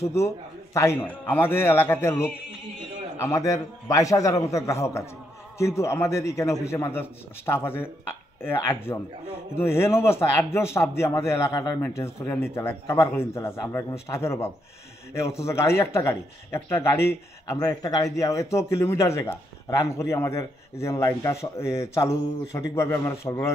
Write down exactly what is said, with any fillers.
শুধু তাই নয়, আমাদের এলাকাতে লোক আমাদের বাইশ হাজারের মতো গ্রাহক আছে, কিন্তু আমাদের এখানে অফিসে আমাদের স্টাফ আছে আটজন, কিন্তু এই অবস্থায় আটজন স্টাফ দিয়ে আমাদের এলাকাটা মেনটেন্স করে নিতে লাগে, কভার করে নিতে লাগে। আমরা কোনো স্টাফের অভাব, অথচ গাড়ি একটা গাড়ি একটা গাড়ি আমরা একটা গাড়ি দিয়ে এত কিলোমিটার জায়গা রান করি, আমাদের যে লাইনটা চালু সঠিকভাবে আমরা সরবরাহ